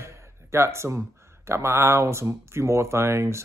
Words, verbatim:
got some, got my eye on some few more things.